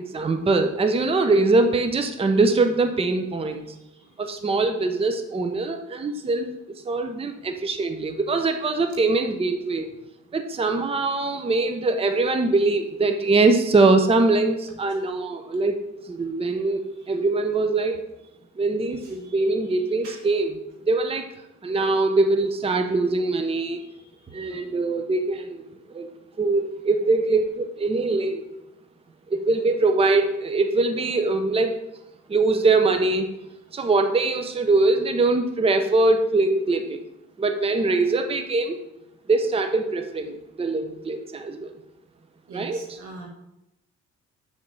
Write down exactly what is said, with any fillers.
Example, as you know, Razorpay just understood the pain points of small business owner and self solved them efficiently because it was a payment gateway which somehow made the, everyone believe that yes, so some links are no like when everyone was like when these payment gateways came, they were like now they will start losing money and uh, they can uh, through if they click to any link it will be provide it will be um, like lose their money. So what they used to do is they don't prefer link clicking, but when Razorpay came they started preferring the link clicks as well, right? Yes. Uh,